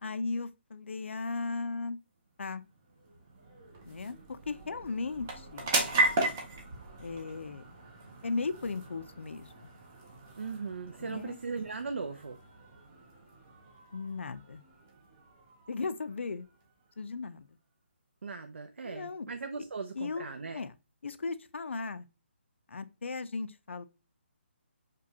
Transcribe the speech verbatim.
Aí eu falei: "Ah, tá", né, porque realmente é é meio por impulso mesmo, Uhum. Você não né. precisa de nada novo. Nada. Você quer saber? Não preciso de nada. Nada. É, Não, mas é e gostoso eu comprar, né? é, isso que eu ia te falar. Até a gente fala